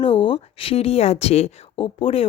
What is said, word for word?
ও সিঁড়ি আছে, ওপরেও